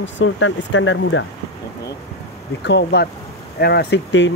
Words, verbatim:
Sultan Iskandar Muda. Uh-huh. We call that era sixteen